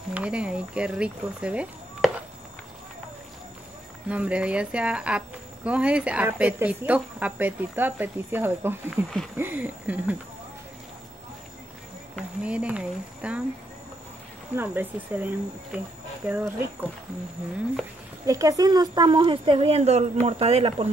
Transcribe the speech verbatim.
Miren ahí qué rico se ve. No, hombre, ya sea, ¿cómo se dice? Apetito, apetito, apetitoso. Pues miren, ahí están. No, hombre, sí se ven que quedó rico. Uh-huh. Es que así no estamos este, friendo mortadela por